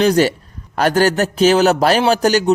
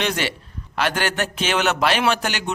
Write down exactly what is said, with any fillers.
ಅದರಿಂದ ಕೇವಲ ಬಾಯಿ ಮಾತಲ್ಲಿ